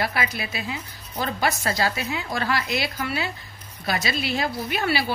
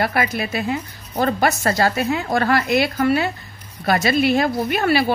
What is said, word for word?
काट लेते हैं और बस सजाते हैं। और हाँ, एक हमने गाजर ली है, वो भी हमने